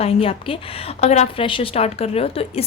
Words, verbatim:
पाएंगे आपके। अगर आप फ्रेश स्टार्ट कर रहे हो तो इस